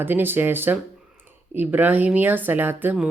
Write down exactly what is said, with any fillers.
അതിനുശേഷം ഇബ്രാഹിമിയ സലാത്ത്